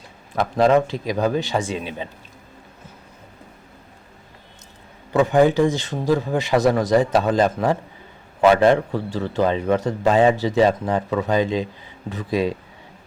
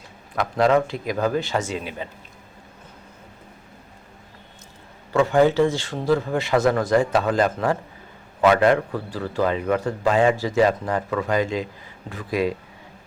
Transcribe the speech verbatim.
আপনারাও ঠিক এভাবে সাজিয়ে নেবেন। প্রোফাইলটা যদি সুন্দরভাবে সাজানো যায় তাহলে আপনার অর্ডার খুব দ্রুত আসবে। অর্থাৎ বায়ার যদি আপনার প্রোফাইলে ঢুকে